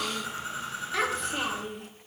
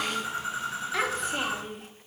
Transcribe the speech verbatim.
Action!